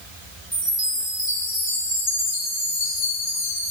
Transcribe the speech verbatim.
(no speech)